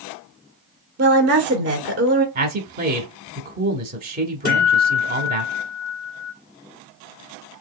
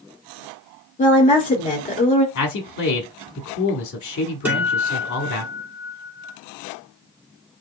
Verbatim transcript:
Well, I must admit that lowering As he played, the coolness of shady branches seemed all about him.